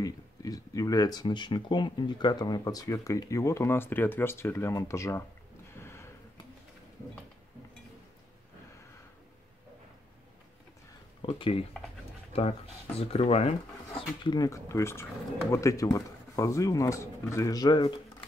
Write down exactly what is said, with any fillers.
является ночником, индикаторной подсветкой. И вот у нас три отверстия для монтажа. Окей. Так, закрываем светильник. То есть вот эти вот пазы у нас заезжают